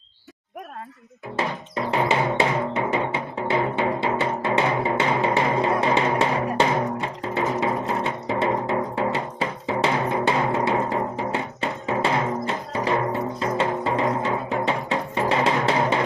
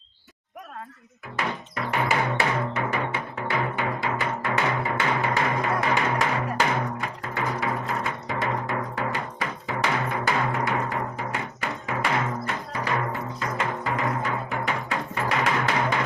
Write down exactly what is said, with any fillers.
(no speech)